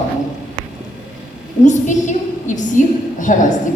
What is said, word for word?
успіхів і всіх гараздів.